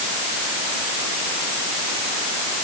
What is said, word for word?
(no speech)